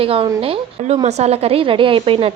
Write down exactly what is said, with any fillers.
ఉండే ఆలు masala curry ready అయిపోయినట్టు.